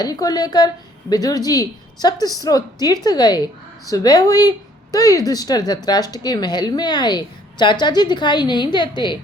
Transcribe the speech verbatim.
को लेकर विदुर जी सप्तस्रोत तीर्थ गए। सुबह हुई तो युधिष्ठिर धृतराष्ट्र के महल में आए। चाचा जी दिखाई नहीं देते।